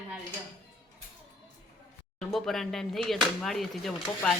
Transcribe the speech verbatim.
બપોરાનો time થઈ ગયો તો વાડીએથી જો પપ્પા